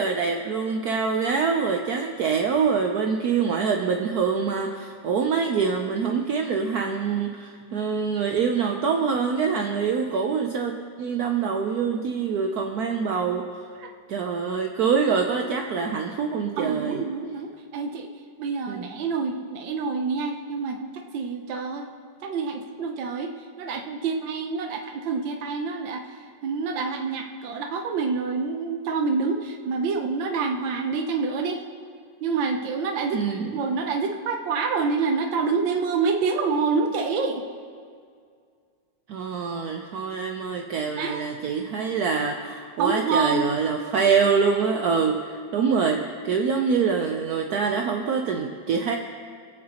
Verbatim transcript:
Rồi đẹp luôn, cao ráo rồi trắng trẻo, rồi bên kia ngoại hình bình thường mà. Ủa mấy gì mà mình không kiếm được thằng người yêu nào tốt hơn cái thằng người yêu cũ rồi sao nhiên đâm đầu vô chi rồi còn mang bầu. Trời ơi, cưới rồi có chắc là hạnh phúc không trời. Ê chị, bây giờ đẻ rồi, đẻ rồi nghe, nhưng mà chắc gì trời ơi, chắc gì hạnh phúc đâu trời. Nó đã chia tay, nó đã thẳng thừng chia tay, nó đã nó đã lạnh nhạt cỡ đó của mình rồi, cho mình đứng. Mà ví dụ nó đàng hoàng đi chăng nữa đi, nhưng mà kiểu nó đã dứt ừ. rồi, nó đã dứt khoát quá rồi nên là nó cho đứng dưới mưa mấy tiếng đồng hồ luôn chị. Thôi, thôi em ơi, kèo này là chị thấy là quá không, trời gọi là fail luôn á. Ừ, đúng rồi, kiểu giống như là người ta đã không có tình, chị thấy